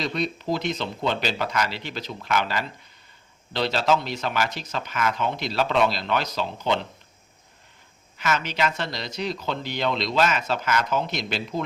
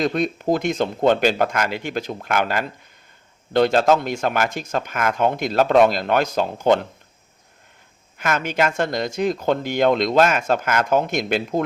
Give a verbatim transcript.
ผู้ที่สมควรเป็นประธานในที่ประชุมคราวนั้นโดยจะต้องมีสมาชิกสภาท้องถิ่นรับรองอย่างน้อยสองคนหากมีการเสนอชื่อคนเดียวหรือว่าสภาท้องถิ่นเป็นผู้